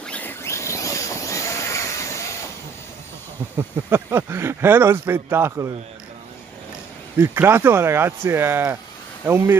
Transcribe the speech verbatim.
È uno spettacolo. Il cratero, ragazzi, è, è un miracolo.